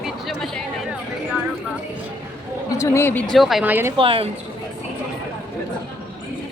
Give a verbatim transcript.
Video man tayo. Video ni, video kay mga uniform.